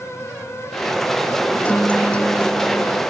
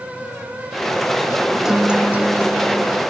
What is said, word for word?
(no speech)